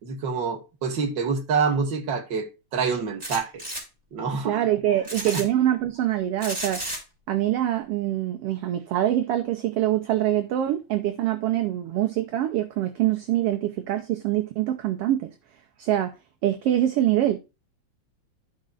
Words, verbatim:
Así como, pues sí, te gusta música que trae un mensaje, ¿no? Claro, y que, y que tienen una personalidad. O sea, a mí la, mm, mis amistades y tal que sí que les gusta el reggaetón, empiezan a poner música y es como, es que no sé ni identificar si son distintos cantantes. O sea, es que ese es el nivel.